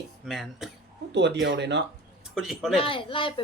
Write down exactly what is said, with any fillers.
แมนตัวเดียวเลยเนาะตัวเดียวเลยไล่ไล่ไป